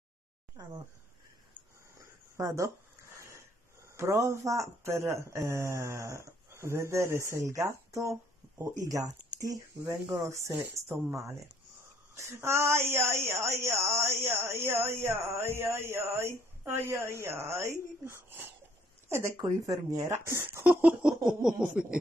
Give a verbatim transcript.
Allora, vado. Prova per eh, vedere se il gatto o i gatti vengono se sto male. Ai ai ai ai ai ai ai ai ai ai ai ai. Ed ecco l'infermiera.